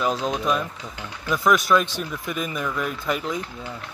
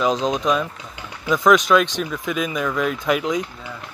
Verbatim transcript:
all the time. Yeah, the first strike seemed to fit in there very tightly. Yeah.